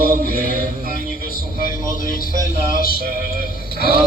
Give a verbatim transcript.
Panie, wysłuchaj modlitwy nasze.